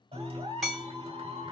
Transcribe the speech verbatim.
(no speech)